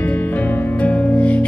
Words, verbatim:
(no speech)